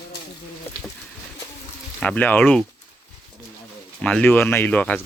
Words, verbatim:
आपल्या हळू माल्लीवर नाही इलो खास